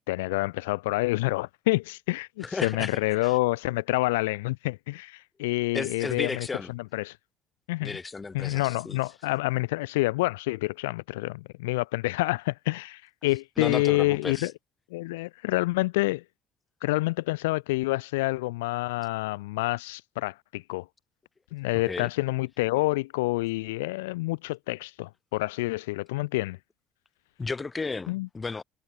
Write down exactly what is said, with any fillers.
Tenía que haber empezado por ahí, pero se me enredó, se me traba la lengua. Y, Es, y es de dirección, administración de empresas. Ujú. dirección de Ujú. No, empresas, no, sí. no. Administración, sí, bueno, sí, dirección, administración, mi- misma pendeja. No, no te Este, y preocupes. re- re- realmente, realmente pensaba que iba a ser algo más, más práctico. Eh, están Ok. siendo muy teórico y eh, mucho texto, por así decirlo. ¿Tú me entiendes? Yo creo que, Mm. bueno,